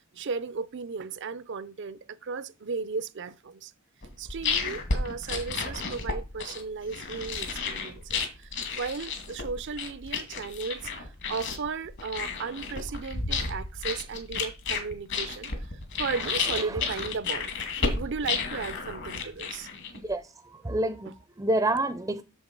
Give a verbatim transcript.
sharing opinions and content across various platforms. Streaming uh, services provide personalized viewing experiences, while the social media channels offer uh, unprecedented access and direct communication, further solidifying the bond. Would you like to add something to this? Yes, like there are